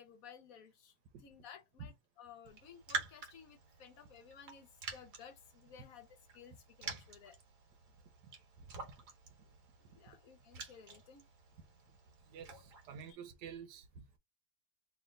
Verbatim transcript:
mobile, they'll sh- think that. But uh, doing podcasting with front of everyone is the guts. They have the skills. We can show that. Yeah, you can share anything. Yes, coming to skills,